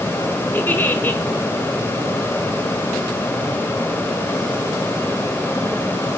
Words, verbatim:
(no speech)